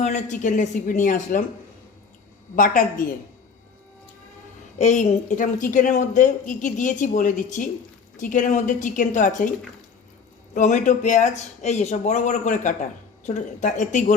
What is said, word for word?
ধরনের chicken recipe নিয়ে আসলাম butter দিয়ে। এই এটা চিকেনের মধ্যে কী কী দিয়েছি বলে দিচ্ছি। চিকেনের মধ্যে চিকেন তো আছেই, টমেটো, পেঁয়াজ এই যে সব বড় বড় করে কাটা, ছোটো তা এতেই